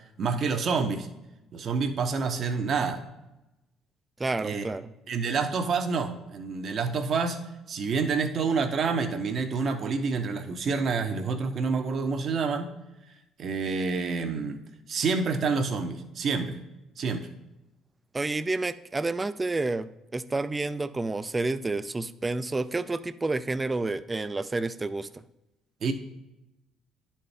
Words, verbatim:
más que los zombies. Los zombies pasan a ser nada. Claro, claro. Eh, en The Last of Us no. En The Last of Us, si bien tenés toda una trama y también hay toda una política entre las luciérnagas y los otros que no me acuerdo cómo se llaman, eh, siempre están los zombies. Siempre, siempre. Oye, y dime, además de estar viendo como series de suspenso, ¿qué otro tipo de género de, en las series te gusta? Y